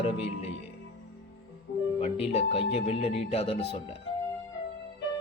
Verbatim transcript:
வரவே இல்லையே. வண்டியில் கையை வெளில நீட்டாதன்னு சொன்னேன்.